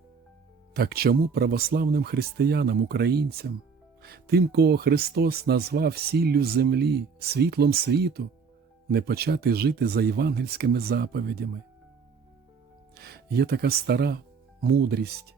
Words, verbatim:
Так чому православним християнам, українцям, тим, кого Христос назвав сіллю землі, світлом світу, не почати жити за євангельськими заповідями? Є така стара мудрість: